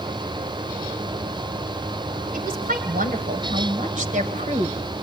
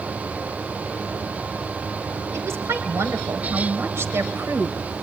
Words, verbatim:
It was quite wonderful how much their crew